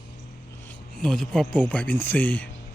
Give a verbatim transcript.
โดยเฉพาะปลูกแบบอินทรีย์